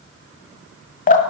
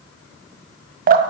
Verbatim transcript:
(no speech)